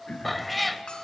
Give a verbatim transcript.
(no speech)